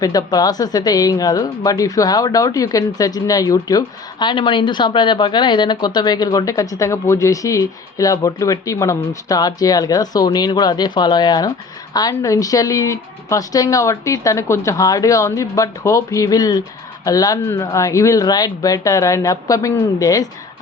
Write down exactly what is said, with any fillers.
పెద్ద ప్రాసెస్ అయితే ఏం కాదు. But if you have doubt you can search in YouTube. And మన హిందూ సాంప్రదాయ ప్రకారం ఏదైనా కొత్త వెహికల్ కొంటే ఖచ్చితంగా పూజ చేసి ఇలా బొట్లు పెట్టి మనం స్టార్ట్ చేయాలి కదా. సో నేను కూడా అదే ఫాలో అయ్యాను. అండ్ ఇనిషియల్లీ ఫస్ట్ టైం కాబట్టి తనకు కొంచెం హార్డ్గా ఉంది. But hope he will learn he will ride better and upcoming days.